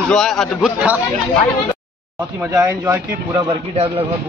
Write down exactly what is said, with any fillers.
Enjoy अद्भुत था, बहुत ही मजा आया एंजॉय की। पूरा बरगी डैम लगभग